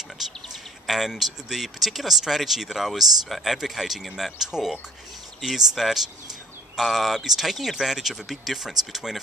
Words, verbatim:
And the particular strategy that I was uh, advocating in that talk is that uh, is taking advantage of a big difference between a